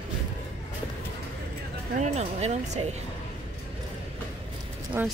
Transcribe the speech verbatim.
I don't know. I don't say.